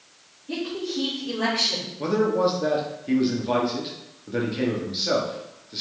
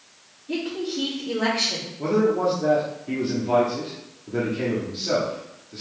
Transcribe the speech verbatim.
Peki ilk election Whether it was that he was invited or that he came of himself, to